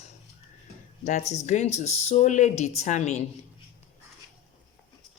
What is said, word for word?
that is going to solely determine